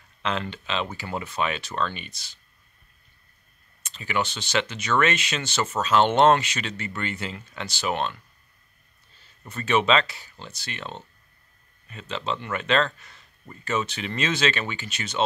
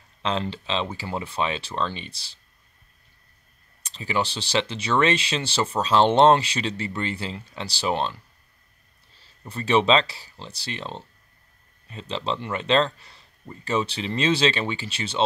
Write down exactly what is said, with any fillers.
and uh, we can modify it to our needs. You can also set the duration, so for how long should it be breathing, and so on. If we go back, let's see, I will hit that button right there. We go to the music and we can choose all